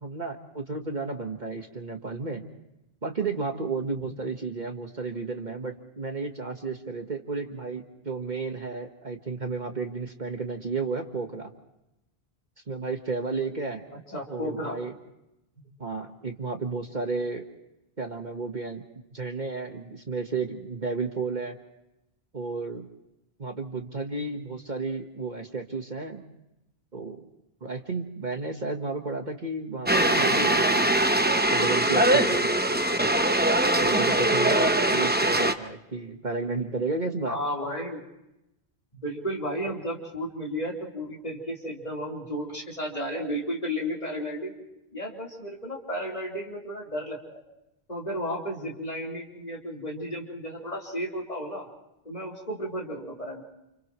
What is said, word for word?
हम ना उधर तो जाना बनता है ईस्टर्न नेपाल में। बाकी देख वहां पे और भी बहुत सारी चीजें हैं, बहुत सारे रीजन में है, बट मैंने ये चार सजेस्ट करे थे। और एक भाई जो मेन है, आई थिंक हमें वहां पे एक दिन स्पेंड करना चाहिए, वो है पोखरा। इसमें भाई फेवा लेक है। अच्छा, और पोखरा। भाई हाँ, एक वहां पे बहुत सारे, क्या नाम है वो भी हैं, झरने हैं, इसमें से एक डेविल फॉल है। और वहां पे बुद्धा की बहुत सारी वो स्टैचूज हैं। तो आई थिंक मैंने शायद वहां पे पढ़ा था कि वहां पे एक भगवान के अरे, ऐसे पैराग्लाइडिंग का वो किया जाता है कि पैराग्लाइडिंग करेगा क्या इस बार? हाँ भाई, बिल्कुल भाई, अब जब छूट मिली है तो पूरी तरीके से एकदम हम जोश के साथ जा रहे हैं, बिल्कुल कर लेंगे पैराग्लाइडिंग। यार बस मेरे को ना पैराग्लाइडिंग में थोड़ा डर लगता है, तो अगर वहां पे जिप लाइनिंग या कुछ बंजी जंपिंग जैसा थोड़ा सेफ होता हो ना, तो मैं उसको प्रेफर करूंगा पैराग्लाइडिंग।